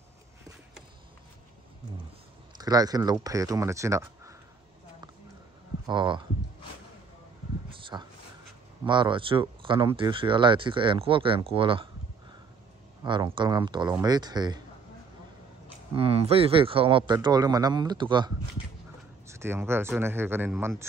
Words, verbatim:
คือไล่ขึ้นแล้วเพตรงมันจริงอะอ๋อใช่มาหรอจุขนมตีเสียอะไรที่ก็เอ็นควอลก็เอ็นควอลละอารมณ์กำลังตัวเราไม่เทอืมเว้ยเว้ยเขาเอามาเป็นโรลเลยมันน้ำลึกตัวก็เสียงเวลช่วยในเหตุการณ์มัน